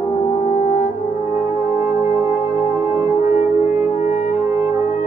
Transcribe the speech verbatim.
(no speech)